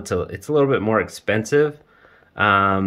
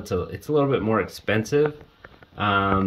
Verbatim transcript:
It's a, it's a little bit more expensive. Um,